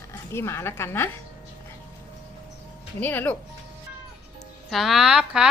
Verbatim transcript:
พี่หมาแล้วกันนะอยู่นี่นะลูกครับครับ